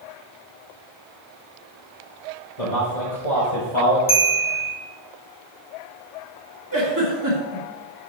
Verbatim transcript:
The muscling cloth is followed.